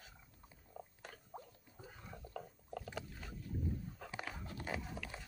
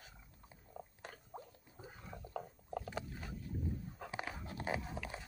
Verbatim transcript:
(no speech)